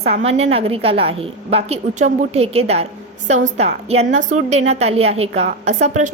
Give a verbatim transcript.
सामान्य नागरिकाला आहे, बाकी उच्चभ्रू ठेकेदार संस्था यांना सूट देण्यात आली आहे का, असा प्रश्न